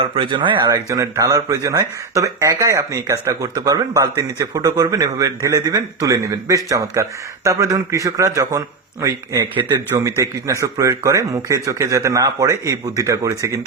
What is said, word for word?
প্রয়োজন হয় আর একজনের ঢালার প্রয়োজন হয়, তবে একাই আপনি এই কাজটা করতে পারবেন। বালতির নিচে ফুটো করবেন, এভাবে ঢেলে দিবেন, তুলে নেবেন, বেশ চমৎকার। তারপরে দেখুন কৃষকরা যখন ওই ক্ষেতের জমিতে কীটনাশক প্রয়োগ করে মুখে চোখে যাতে না পড়ে এই বুদ্ধিটা করেছে কিন্তু